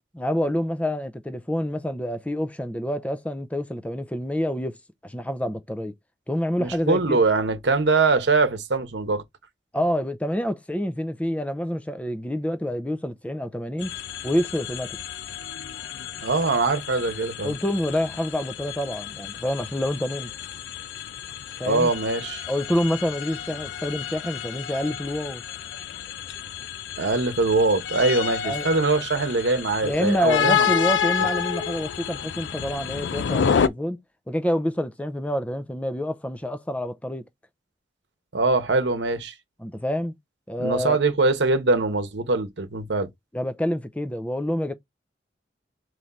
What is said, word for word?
انا بقول لهم مثلا انت التليفون مثلا بقى فيه اوبشن دلوقتي اصلا ان انت يوصل ل ثمانين في المية ويفصل عشان يحافظ على البطاريه، تقوم يعملوا مش حاجه زي كده. كله يعني، الكلام ده شائع في السامسونج اكتر. اه يبقى ثمانين او تسعين، في في انا معظم الش- الجديد دلوقتي بقى بيوصل ل تسعين او ثمانين ويفصل اوتوماتيك. اه انا عارف حاجه زي كده فعلا. قلت لهم ده يحافظ على البطاريه طبعا يعني، فاهم؟ عشان لو انت نمت، فاهم؟ اه ماشي. قلت لهم مثلا ما تجيش الشاحن تستخدم شاحن ما تستخدمش اقل في الواو. اقل في الواط، ايوه ماشي، استخدم اللي هو الشاحن اللي جاي معايا يا زي هو اما نفس دايما. الوقت يا اما اعلى منه حاجه بسيطه، بحيث انت طبعا ايه توصل التليفون وكده كده هو بيوصل ل تسعين في المية ولا ثمانين في المية بيقف، فمش هيأثر على بطاريتك. اه حلو ماشي. انت فاهم؟ النصيحه آه. دي كويسه جدا ومظبوطه للتليفون فعلا. انا بتكلم في كده، وبقول لهم يا